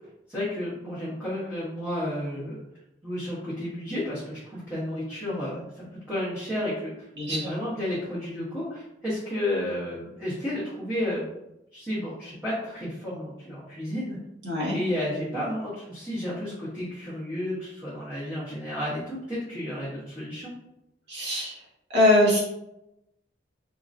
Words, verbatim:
C'est vrai que bon, j'aime quand même, heu, moi, heu, jouer sur le côté budget parce que je trouve que la nourriture, heu, ça coûte quand même cher et que Bien j'aime sûr. vraiment bien les produits locaux. Est-ce que, heu, essayer de trouver, heu, tu sais, bon, je suis pas très fort non plus en cuisine, Ouais. mais heu, j'ai pas vraiment de soucis, j'ai un peu ce côté curieux, que ce soit dans la vie en général et tout. Peut-être qu'il y aurait d'autres solutions? Heu,